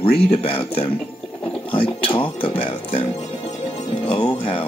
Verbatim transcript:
read about them. I talk about them. Oh, how